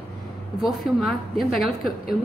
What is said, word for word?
Vou filmar dentro da gaiola, porque eu, eu